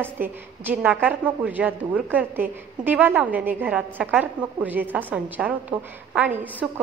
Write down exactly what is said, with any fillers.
असते, जी नकारात्मक ऊर्जा दूर करते. दिवा लावल्याने घरात सकारात्मक ऊर्जेचा संचार होतो आणि सुख